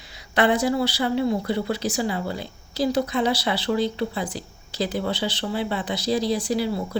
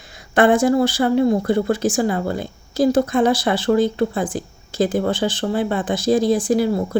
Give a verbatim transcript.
তারা যেন ওর সামনে মুখের উপর কিছু না বলে। কিন্তু খালার শাশুড়ি একটু ফাজিল। খেতে বসার সময় বাতাসি আর ইয়াসিনের মুখের